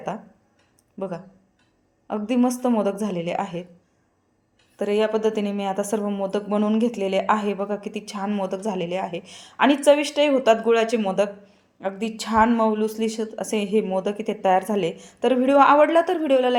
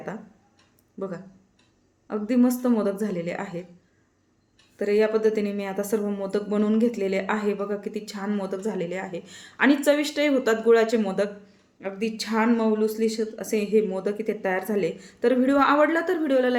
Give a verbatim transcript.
आता बघा अगदी मस्त मोदक झालेले आहेत. तर या पद्धतीने मी आता सर्व मोदक बनवून घेतलेले आहे. बघा किती छान मोदक झालेले आहे आणि चविष्टही होतात गुळाचे मोदक. अगदी छान मऊ लुसलुशीत असे हे मोदक इथे तयार झाले. तर व्हिडिओ आवडला तर व्हिडिओला